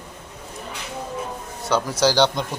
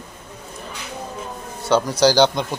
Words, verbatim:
আপনি চাইলে আপনার